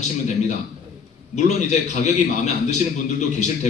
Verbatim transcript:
하시면 됩니다. 물론 이제 가격이 마음에 안 드시는 분들도 계실 테고